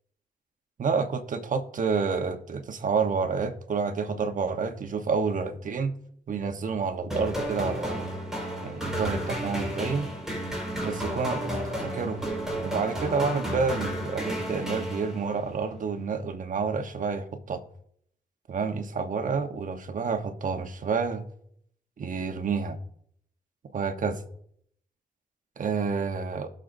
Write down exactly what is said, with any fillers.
لا، كنت تحط آه، تسع ورق ورقات، كل واحد ياخد أربع ورقات، يشوف أول ورقتين وينزلهم على الأرض كده على الظهر بتاعهم باين، بس يكون فاكره. وبعد كده واحد بقى بيبقى يبدأ بقى يرمي ورق على الأرض، والنا- واللي معاه ورقة شبه يحطها. تمام، يسحب ورقة ولو شبهها يحطها، مش شبهها يرميها، وهكذا. آه